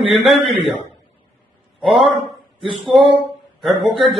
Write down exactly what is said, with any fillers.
निर्णय भी लिया और इसको एडवोकेट